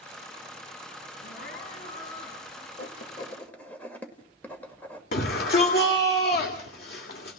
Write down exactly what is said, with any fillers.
Two more!